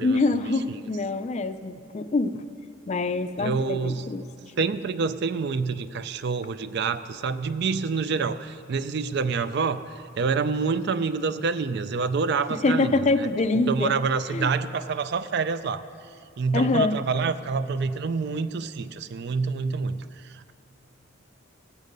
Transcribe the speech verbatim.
Não, não mesmo. Uh-uh. Mas, nossa, foi bem Eu triste. sempre gostei muito de cachorro, de gato, sabe? De bichos no geral. Nesse sítio da minha avó, eu era muito amigo das galinhas. Eu adorava as galinhas, né? Que Eu delícia. morava na cidade e passava só férias lá. Então, quando eu Aham. tava lá, eu ficava aproveitando muito o sítio, assim, muito, muito, muito.